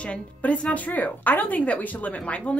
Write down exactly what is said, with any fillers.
but it's not true. I don't think that we should limit mindfulness